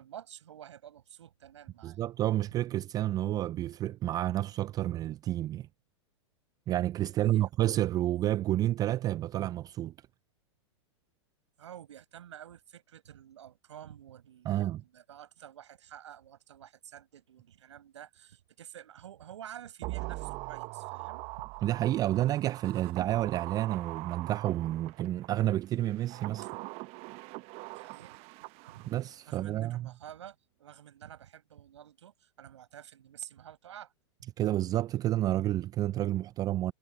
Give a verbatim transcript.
الماتش هو هيبقى مبسوط تمام معاه. بالظبط. هو مشكله كريستيانو ان هو بيفرق معاه نفسه اكتر من التيم يعني. يعني كريستيانو لو حقيقة. خسر وجاب جونين ثلاثه هيبقى طالع مبسوط. اه وبيهتم قوي بفكرة الأرقام وال اه بقى أكتر واحد حقق وأكتر واحد سدد والكلام ده. بتفرق مع هو هو عارف يبيع نفسه كويس فاهم. دي حقيقه، وده ناجح في الدعايه والاعلان ونجحه يمكن اغنى بكتير من ميسي مثلا. دي حقيقة. بس رغم إن فهو كمهارة، رغم إن أنا بحب رونالدو، أنا معترف إن ميسي مهارته أعلى. كده بالظبط كده. انا راجل كده، انت راجل محترم.